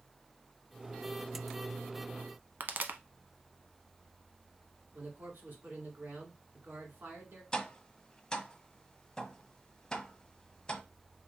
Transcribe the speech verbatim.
When the corpse was put in the ground, the guard fired their